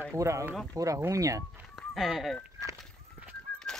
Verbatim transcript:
Pura, pura uña.